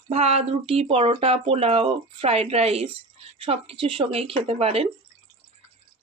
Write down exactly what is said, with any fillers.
ভাত, রুটি, পরোটা, pulao, fried rice সব কিছুর সঙ্গেই খেতে পারেন।